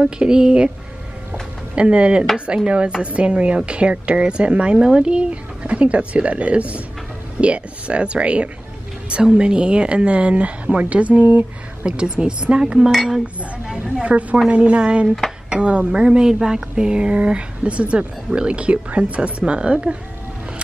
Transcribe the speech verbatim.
Kitty. And then this I know is a Sanrio character. Is it My Melody? I think that's who that is. Yes, I was right. So many. And then more Disney, like Disney snack mugs for four ninety-nine. The Little Mermaid back there. This is a really cute princess mug.